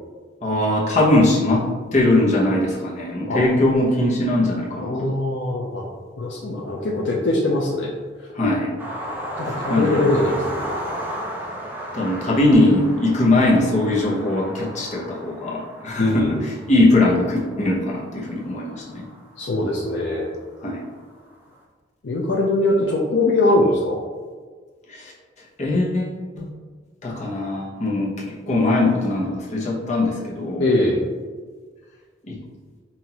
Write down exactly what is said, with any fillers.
ああ、多分閉まってるんじゃないですかね。もう提供も禁止なんじゃないかなと。ああ、あ、そうなんだ。結構徹底してますね。はい。なるほどじゃないですか。多分旅に行く前にそういう情報はキャッチしておいた方が、うん、いいプランが組めるのかなっていうふうに思いましたね。そうですね。はい。ニューカレドニアって直行便あるんですか？えー、だかな、もう結構前のことなんで忘れちゃったんですけど、ええ